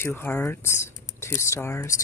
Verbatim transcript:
two hearts, two stars,